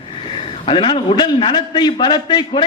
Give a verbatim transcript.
அதனால் உடல் நலத்தை பலத்தை குறை